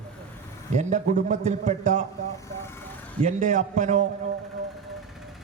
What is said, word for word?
എൻ്റെ കുടുംബത്തിൽപ്പെട്ട എൻ്റെ അപ്പനോ